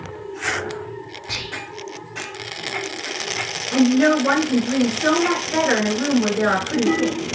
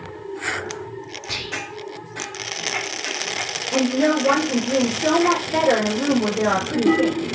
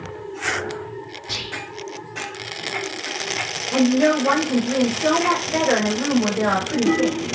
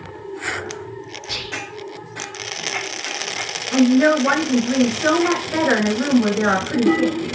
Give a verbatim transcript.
And you know, one can dream so much better in a room where there are pretty things.